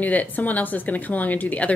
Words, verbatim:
knew that someone else is going to come along and do the other